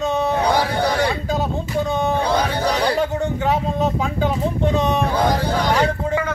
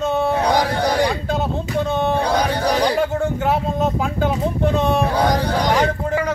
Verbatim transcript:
పంటల ముంపును వల్లగూడెం గ్రామంలో పంటల ముంపును